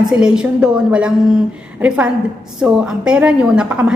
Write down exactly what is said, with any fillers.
cancellation doon, walang refund. So, ang pera nyo, napakamahal